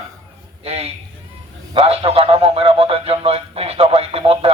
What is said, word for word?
এই রাষ্ট্র কাঠামো মেরামতের জন্য একত্রিশ দফা ইতিমধ্যে